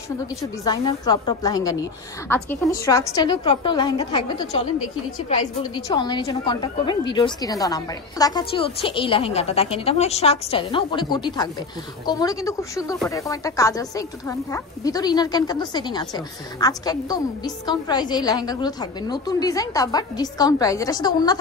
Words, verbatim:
সুন্দর কিছু designer crop top lehenga নিয়ে আজকে এখানে শ্রাগ স্টাইলের ক্রপ টপ লেহেঙ্গা থাকবে। তো চলেন দেখিয়ে দিচ্ছি, প্রাইস বলে দিচ্ছি, অনলাইনের জন্য কন্ট্যাক্ট করবেন ভিডিওর স্ক্রিনে দেওয়া নাম্বারে। দেখাচ্ছি হচ্ছে এই লেহেঙ্গাটা, দেখেন এটা মানে শ্রাগ স্টাইলে না, উপরে কোটি থাকবে, কোমরে কিন্তু খুব সুন্দর করে এরকম একটা কাজ আছে, একটু ধরেন হ্যাঁ, ভিতরে ইনার ক্যান কিন্তু সেটিং আছে। আজকে একদম ডিসকাউন্ট প্রাইসে এই লেহেঙ্গাগুলো থাকবে, নতুন ডিজাইন তারপর ডিসকাউন্ট প্রাইস, এটার সাথে ওন্না